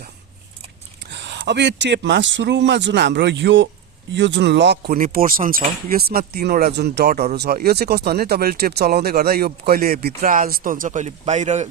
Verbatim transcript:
अब यो टेपमा सुरुमा जुन हाम्रो यो यो जुन लक हुने पोर्सन छ यसमा तीनवटा जुन डटहरु छ यो चाहिँ कस्तो भने तपाईले टेप चलाउँदै गर्दा यो कहिले भित्र आ जस्तो हुन्छ कहिले बाहिर